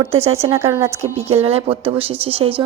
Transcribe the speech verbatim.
পড়তে চাইছে না, কারণ আজকে বিকেলবেলায় পড়তে বসেছি সেই জন্য।